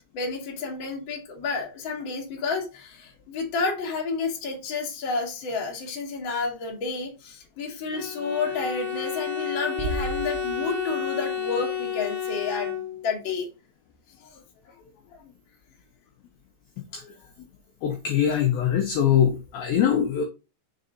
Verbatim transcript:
benefit sometimes bec- but some days because without having a stretches uh, se- uh, sections in our uh, day we feel so tiredness and we'll not be having that mood to do that work we can say at the day. Okay, I got it. So, uh, you know,